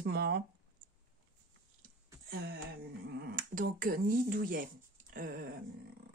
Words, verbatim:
Euh, donc, ni douillet. Euh,